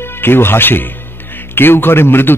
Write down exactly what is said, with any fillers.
কেউ হাসে, কেউ করে মৃদু